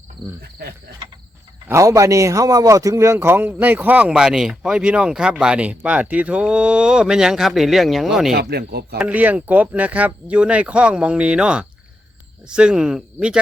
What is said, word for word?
เอาบานี้เฮามาบอกถึงเรื่องของในคลองบานี้พ่อพี่น้องครับบานี้ป้าที่โทแม่นหยังครับนี่เลี้ยงหยังเนาะนี่เลี้ยงกบครับเลี้ยงกบนะครับอยู่ในคลองมองนี้เนาะซึ่งมี